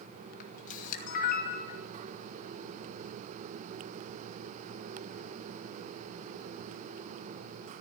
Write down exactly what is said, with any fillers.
(no speech)